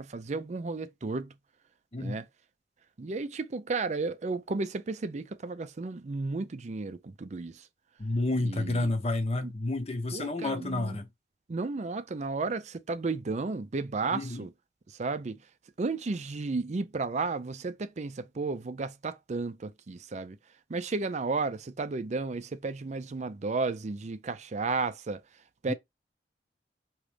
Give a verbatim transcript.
fazer algum rolê torto, Uhum. né? E aí, tipo, cara, eu, eu comecei a perceber que eu tava gastando muito dinheiro com tudo isso. Muita grana E, vai, não é? Muita. E você pô, não cara, nota na hora. não nota, na hora você tá doidão, Uhum. bebaço, sabe? Antes de ir pra lá, você até pensa, pô, vou gastar tanto aqui, sabe? Mas chega na hora, você tá doidão, aí você pede mais uma dose de cachaça,